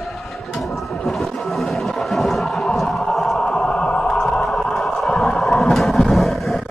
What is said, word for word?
(no speech)